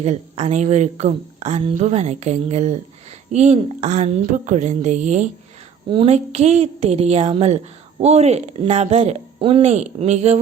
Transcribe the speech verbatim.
அனைவருக்கும் அன்பு வணக்கங்கள். என் அன்பு குழந்தையே, உனக்கே தெரியாமல் ஒரு நபர் உன்னை மிகவும்